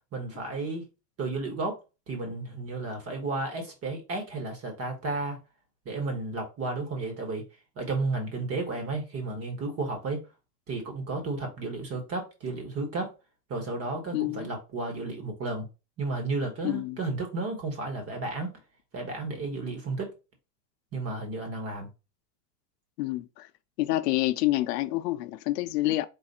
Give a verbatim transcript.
Mình phải từ dữ liệu gốc thì mình hình như là phải qua ét pê ích ét hay là Stata để mình lọc qua, đúng không vậy? Tại vì ở trong ngành kinh tế của em ấy, khi mà nghiên cứu khoa học ấy thì cũng có thu thập dữ liệu sơ cấp, dữ liệu thứ cấp, rồi sau đó các cũng phải lọc qua dữ liệu một lần. Nhưng mà như là cái ừ. cái hình thức nó không phải là vẽ bảng, vẽ bảng để dữ liệu phân tích, nhưng mà hình như anh đang làm. Ừ. Thực ra thì chuyên ngành của anh cũng không phải là phân tích dữ liệu,